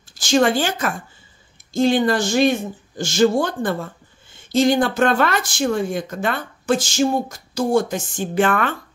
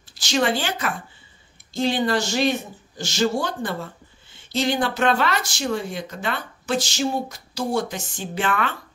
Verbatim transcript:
человека или на жизнь животного, или на права человека, да, почему кто-то себя